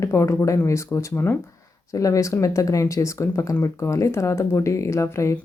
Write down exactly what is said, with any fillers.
Powder కూడా వేసుకోవచ్చు మనం. సో ఇలా వేసుకొని మెత్తగా గ్రైండ్ చేసుకొని పక్కన పెట్టుకోవాలి. తర్వాత బోటి ఇలా ఫ్రై